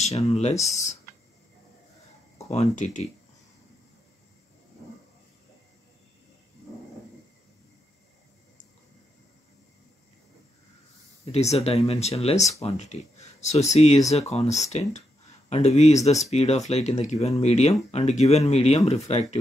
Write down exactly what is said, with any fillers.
dimensionless quantity. It is a dimensionless quantity. So c is a constant and v is the speed of light in the given medium, and given medium refractive